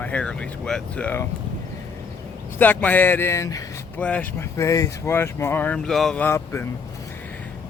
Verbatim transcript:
My hair at least wet, so stuck my head in, splashed my face, washed my arms all up, and